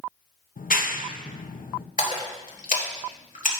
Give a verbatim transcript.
(no speech)